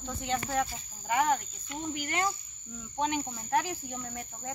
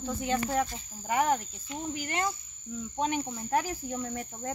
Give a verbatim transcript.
Entonces uh-huh. ya estoy acostumbrada de que subo un video, ponen comentarios y yo me meto a ver.